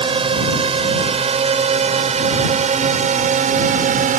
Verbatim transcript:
(no speech)